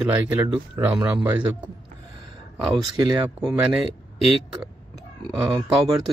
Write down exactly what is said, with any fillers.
जुलाई के लड्डू। राम राम भाई सबको। उसके लिए आपको मैंने एक पाव भर तो